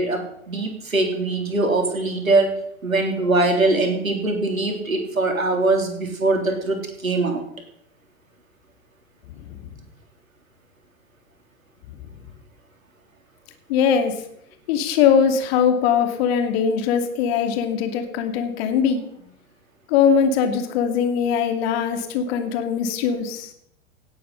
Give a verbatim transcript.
A deep fake video of a leader went viral and people believed it for hours before the truth came out. Yes, it shows how powerful and dangerous A I generated content can be. Governments are discussing A I laws to control misuse.